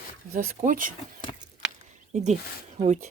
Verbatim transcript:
заскоч. Іди, Вуть.